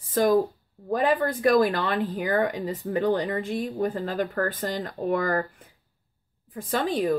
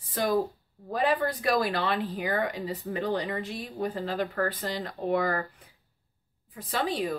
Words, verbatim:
So whatever's going on here in this middle energy with another person, or for some of you,